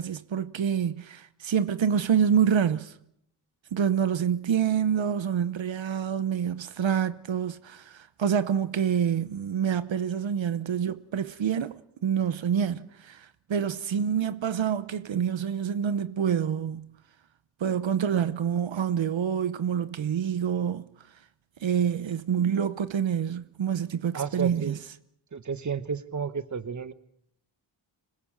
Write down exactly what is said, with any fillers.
es porque siempre tengo sueños muy raros. Entonces no los entiendo, son enredados, medio abstractos. O sea, como que me da pereza soñar. Entonces yo prefiero no soñar. Pero sí me ha pasado que he tenido sueños en donde puedo, puedo controlar como a dónde voy, como lo que digo. Eh, es muy loco tener como ese tipo de Ah, o sea, tú, experiencias. tú te sientes como que estás en una